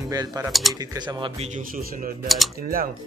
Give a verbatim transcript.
bell para updated ka sa mga video susunod. At yun lang.